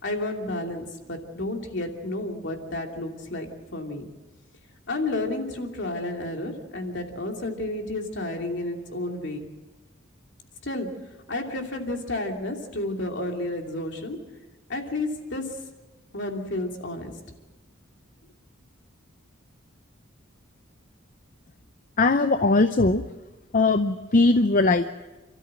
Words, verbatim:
I want balance, but don't yet know what that looks like for me. I'm learning through trial and error, and that uncertainty is tiring in its own way. Still, I prefer this tiredness to the earlier exhaustion. At least this one feels honest. I have also uh, been like